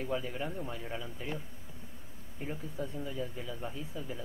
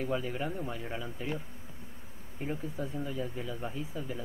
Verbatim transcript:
igual de grande o mayor al anterior. Y lo que está haciendo ya es velas bajistas, velas